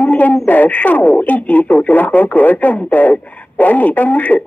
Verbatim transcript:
今天的上午立即组织了合格证的管理灯饰。